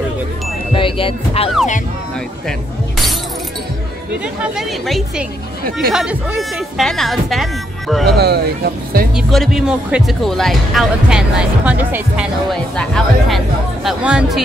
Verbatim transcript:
Very good. Very good. Out of ten? Out of ten. You don't have any rating. You can't just always say ten out of ten. What do I have to say? You've got to be more critical, like out of ten. Like you can't just say ten always. Like out of ten. Like one, two.